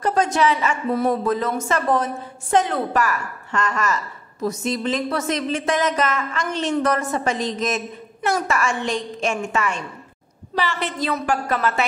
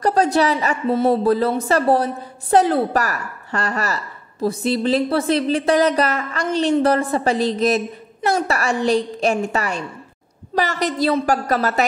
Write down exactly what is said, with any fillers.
ka pa dyan at bumubulong sabon sa lupa. Haha, posibleng posible talaga ang lindol sa paligid ng Taal Lake anytime. Bakit yung pagkamatay